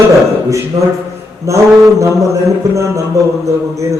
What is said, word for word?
ಖುಷಿ. ನಾವು ನಮ್ಮ ನೆನಪನ್ನ ನಮ್ಮ ಒಂದು ಒಂದೇನು